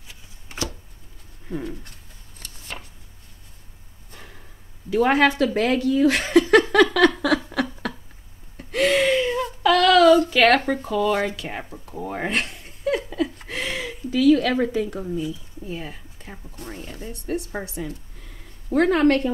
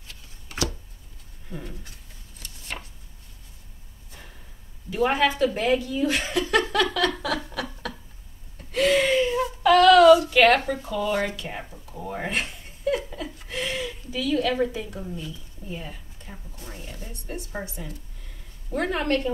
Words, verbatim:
Hmm. Do I have to beg you? Oh, Capricorn, Capricorn. Do you ever think of me? Yeah, Capricorn. Yeah, this this person. We're not making